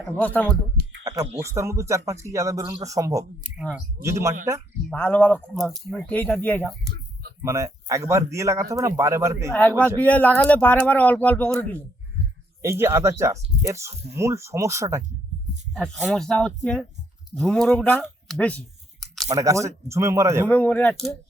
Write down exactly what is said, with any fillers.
একটা বস্তার মতো একটা বস্তার মতো চার পাঁচ কেজি আদা বেরোনোটা সম্ভব। হ্যাঁ, যদি মাটিটা ভালো ভালো কেইটা দিয়ে যাও। মানে একবার দিয়ে লাগাতে হবে না বারে বারে? একবার দিয়ে লাগালে বারে বারে অল্প অল্প করে দিলে। এই যে আদা চাষ, এর মূল সমস্যাটা কি? এর সমস্যা হচ্ছে ঝুমো রোগটা বেশি, মানে গাছে ঝুমে মারা যায়, ঝুমে মরে যাচ্ছে।